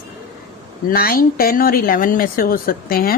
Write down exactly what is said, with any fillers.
Nine, ten और eleven में से हो सकते हैं।